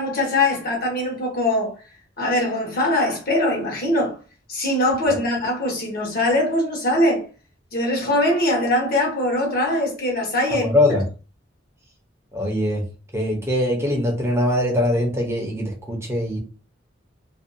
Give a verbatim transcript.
La muchacha está también un poco avergonzada, espero, imagino. Si no, pues nada, pues si no sale, pues no sale. Yo eres joven y adelante a por otra, es que las hay. Por otra. Oye, qué, qué, qué lindo tener una madre tan atenta y que, y que te escuche y